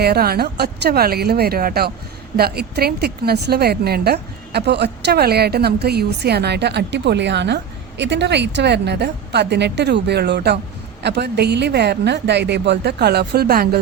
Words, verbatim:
ലെയറാണ് ഒറ്റ വളയിൽ വരിക കേട്ടോ. ഇതാ ഇത്രയും തിക്നെസ്സിൽ വരുന്നുണ്ട്. അപ്പോൾ ഒറ്റ വളയായിട്ട് നമുക്ക് യൂസ് ചെയ്യാനായിട്ട് അടിപൊളിയാണ്. ഇതിൻ്റെ റേറ്റ് വരുന്നത് പതിനെട്ട് രൂപയുള്ളൂ കേട്ടോ. അപ്പോൾ ഡെയിലി വെയറിന് ഇതേപോലത്തെ കളർഫുൾ ബാംഗിൾ